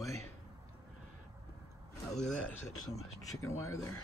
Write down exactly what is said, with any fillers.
Way. Oh, look at that. Is that some chicken wire there?